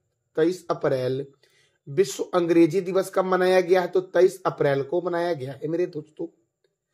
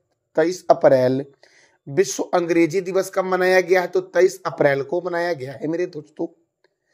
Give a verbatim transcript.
तेईस अप्रैल। विश्व अंग्रेजी दिवस कब मनाया गया है? तो तेईस अप्रैल को मनाया गया है मेरे दोस्तों।